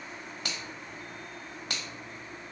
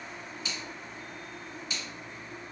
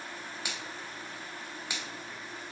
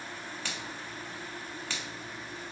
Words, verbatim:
(no speech)